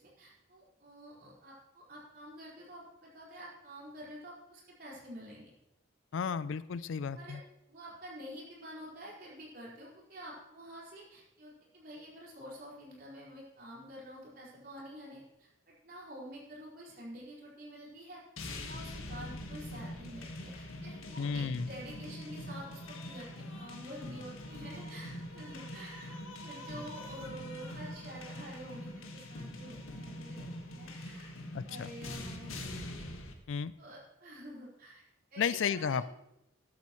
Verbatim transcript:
तो अ, आपको आप काम करते हो तो आपको पता होता है आप काम कर रहे हो तो आपको उसके पैसे मिलेंगे। हाँ, बिल्कुल सही बात पर है। वो आपका नहीं भी मन होता है फिर भी करते हो क्योंकि आपको वहाँ से ये होता है कि भाई अगर सोर्स ऑफ इनकम है मैं काम कर रहा हूँ तो पैसे तो आने ही आने हैं। बट ना होम मेकर को कोई संडे की छुट्टी मिलती है, ना उसे काम की कोई सैलरी मिलती है। फिर वो एक हुँ। डेडिकेशन के साथ उसको अपने घर के काम करनी होती है। जो अ, हर शायद हर होम मेकर के साथ ही होता है मुझे लगता है। अच्छा। और हुँ। अ, नहीं, सही कहा आप।